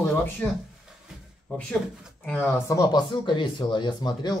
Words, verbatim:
Вообще, вообще сама посылка весила, я смотрел,